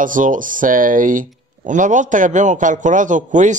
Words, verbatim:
caso sei. Una volta che abbiamo calcolato questo